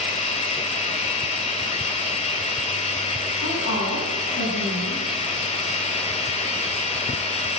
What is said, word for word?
All are agreed.